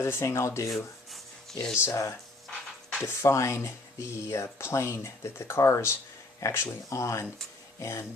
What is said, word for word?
The other thing I'll do is uh, define the uh, plane that the car is actually on, and